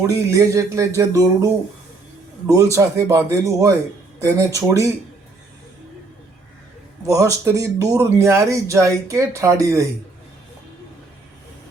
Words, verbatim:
છોડી લેજ એટલે જે દોરડું ડોલ સાથે બાંધેલું હોય તેને છોડી વહ સ્ત્રી દૂર ન્યારી જાય કે ઠાડી રહી.